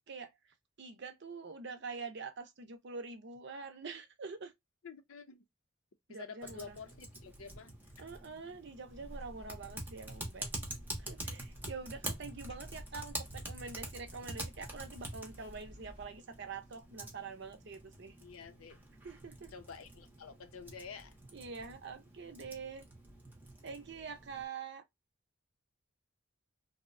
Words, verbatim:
Kayak IGA tuh udah kayak di atas tujuh puluh ribuan. Mhm. Bisa Jogja dapat dua murah. porsi di Jogja mah. Heeh, di Jogja murah-murah banget sih emang best. Ya udah Kak, thank you banget ya Kak untuk rekomendasi-rekomendasi. Kayak aku nanti bakal mencobain sih, apalagi sate ratu, aku penasaran banget sih itu sih. Iya sih. Cobain lah kalau ke Jogja ya. Iya, oke deh. Thank you ya Kak.